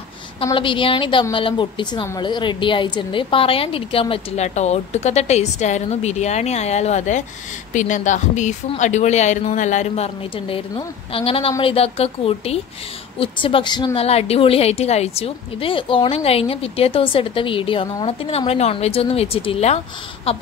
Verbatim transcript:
നമ്മളെ ബിരിയാണി ദമ്മെല്ലാം പൊട്ടിച്ച് നമ്മൾ റെഡി ആയിട്ടുണ്ട്. പറയാണ്ടിരിക്കാൻ പറ്റില്ല കേട്ടോ, ഒട്ടുക്കത്തെ ടേസ്റ്റ് ആയിരുന്നു. ബിരിയാണി ആയാലും അതെ, പിന്നെന്താ ബീഫും അടിപൊളിയായിരുന്നു എന്ന് എല്ലാവരും പറഞ്ഞിട്ടുണ്ടായിരുന്നു. അങ്ങനെ നമ്മൾ ഇതൊക്കെ കൂട്ടി ഉച്ചഭക്ഷണം നല്ല അടിപൊളിയായിട്ട് കഴിച്ചു. ഇത് ഓണം കഴിഞ്ഞ് പിറ്റേ ദിവസം എടുത്ത വീഡിയോ ആണ്. ഓണത്തിന് നമ്മൾ നോൺ വെജ് ഒന്നും വെച്ചിട്ടില്ല.